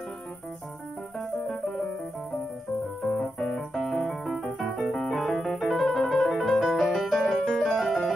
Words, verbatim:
(no speech)